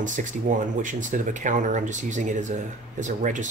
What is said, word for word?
sixty-one, which instead of a counter, I'm just using it as a as a register.